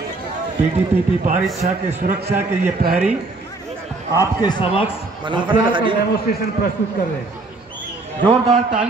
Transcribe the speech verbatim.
पीटीपीपी बारिशा के सुरक्षा के ये प्रहरी आपके समक्ष हथियार का डेमोन्स्ट्रेशन प्रस्तुत कर रहे हैं। जोरदार ताली।